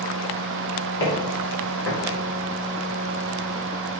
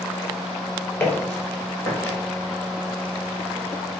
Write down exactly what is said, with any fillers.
(no speech)